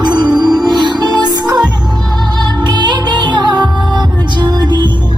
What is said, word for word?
मुस्कुरा के दिया जो दिया।